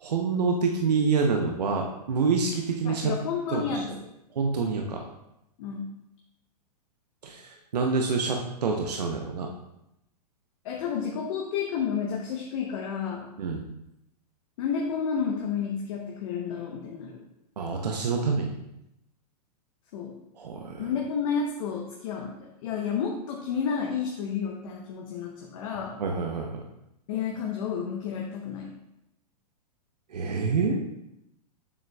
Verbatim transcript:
本能的に嫌なのは、無意識的にしちゃったかもしれない。本当に嫌か。うん。なんでそれシャットアウトしちゃうんだろうな。え、多分自己肯定感がめちゃくちゃ低いから、うん。なんでこんなののために付き合ってくれるんだろうみたいになる。あ、私のために。そう。はい。なんでこんなやつと付き合うのって。いやいや、もっと君ならいい人いるよみたいな気持ちになっちゃうから、はいはいはいはい。恋愛感情を向けられたくない。ええー